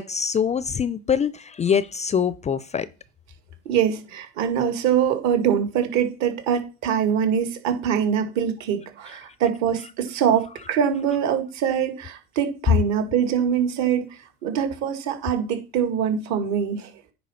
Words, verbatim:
So simple yet so perfect. Yes, and also uh, don't forget that a Taiwan is a pineapple cake that was a soft crumble outside, thick pineapple jam inside. That was an addictive one for me.